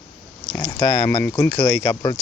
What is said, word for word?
ถ้ามันคุ้นเคยกับรส